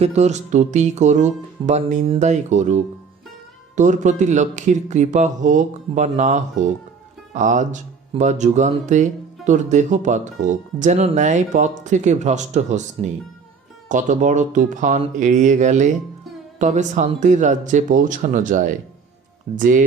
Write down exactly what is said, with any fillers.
সে তোর স্তুতি করুক বা নিন্দাই করুক, তোর প্রতি লক্ষ্মীর কৃপা হোক বা না হোক, আজ বা যুগান্তে তোর দেহপাত হোক, যেন ন্যায় পথ থেকে ভ্রষ্ট হোসনি। কত বড় তুফান এড়িয়ে গেলে তবে শান্তির রাজ্যে পৌঁছানো যায়। যে